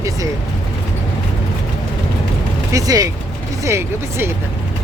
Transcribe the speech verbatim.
พิเศษพิเศษพิเศษหรือพิเศษอ่ะ